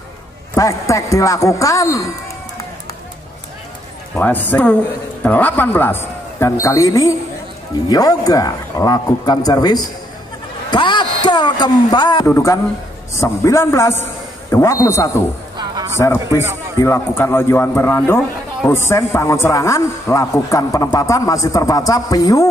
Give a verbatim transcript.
tek-tek dilakukan. Lesing delapan belas, dan kali ini Yoga lakukan servis gagal kembali. Dudukan sembilan belas dua puluh satu. Servis dilakukan oleh Johan Fernando. Hussein bangun serangan, lakukan penempatan, masih terbaca Piu.